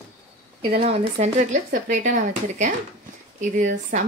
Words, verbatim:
இதெல்லாம் வந்து centre clip செப்பரேட்டா நான் வச்சிருக்கேன். இது